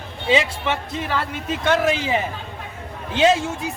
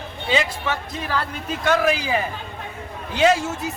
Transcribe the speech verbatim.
एक पक्षी राजनीति कर रही है। ये यूजीसी